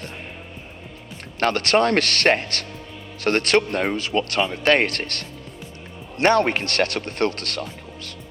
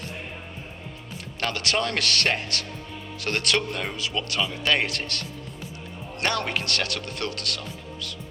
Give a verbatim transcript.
Now the time is set, so the tub knows what time of day it is. Now we can set up the filter cycles.